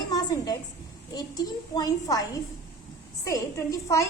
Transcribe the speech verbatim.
Mass index eighteen point five, say twenty-five